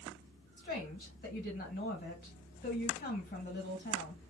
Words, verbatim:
Strange that you did not know of it, though you come from the little town.